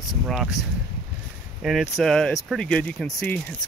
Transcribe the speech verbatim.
some rocks, and it's uh, it's pretty good. You can see it's